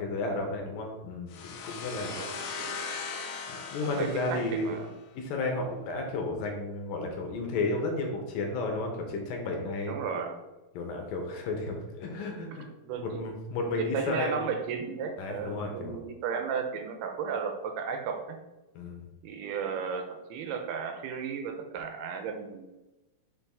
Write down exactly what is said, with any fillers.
người Ả Rập này đúng không? Ừ. Cũng rất là, nhưng mà thực ra thì Israel họ cũng đã kiểu giành gọi là kiểu ưu thế trong rất nhiều cuộc chiến rồi đúng không? Kiểu chiến tranh bảy Đúng ngày, rồi. kiểu là kiểu thời điểm Rồi một thì một mình chiến tranh hai Israel. năm bảy chín gì đấy, Đấy ờ, đúng rồi kiểu, Israel là chiến với cả khối Ả Rập và cả Ai Cập đấy. ừ. Thì ờ, thậm chí là cả Syria và tất cả gần